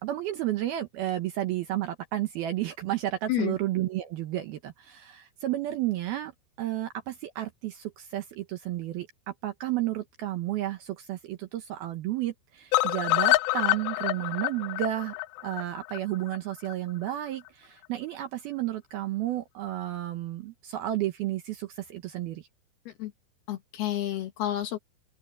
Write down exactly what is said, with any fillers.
Atau mungkin sebenarnya, eee, bisa disamaratakan sih ya di ke masyarakat Mmm. seluruh dunia juga gitu. Sebenarnya, eee, apa sih arti sukses itu sendiri? Apakah menurut kamu ya sukses itu tuh soal duit, jabatan, rumah megah, eee, apa ya, hubungan sosial yang baik. Nah ini apa sih menurut kamu, mmm, soal definisi sukses itu sendiri? Mhm. Oke, kalau suk